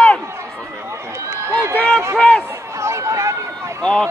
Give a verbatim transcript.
Go to the press! Oh.